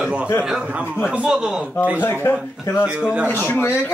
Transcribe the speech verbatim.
Come on. Klas kommer.